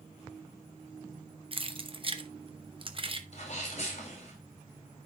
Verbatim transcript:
(no speech)